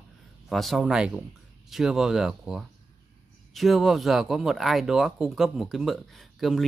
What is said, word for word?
và sau này cũng chưa bao giờ có chưa bao giờ có một ai đó cung cấp một cái mượn cái